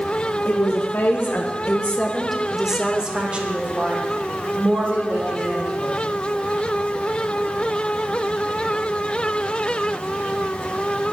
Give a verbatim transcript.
It was a phase of incessant dissatisfaction with life, morally than humanity.